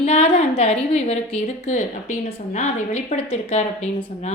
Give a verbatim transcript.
இல்லாத அந்த அறிவு இவருக்கு இருக்குது அப்படின்னு சொன்னால் அதை வெளிப்படுத்தியிருக்கார் அப்படின்னு சொன்னால்